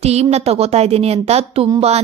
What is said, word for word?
ಟೀಮ್ನ ತಗೋತಾ ಇದ್ದೀನಿ ಅಂತ ತುಂಬ